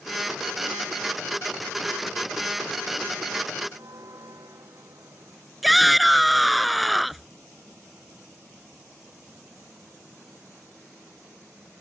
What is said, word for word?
(no speech)